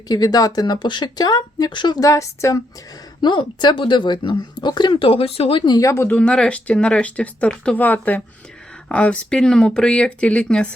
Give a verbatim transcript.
віддати на пошиття, якщо вдасться. Ну, це буде видно. Окрім того, сьогодні я буду нарешті, нарешті стартувати в спільному проєкті «Літня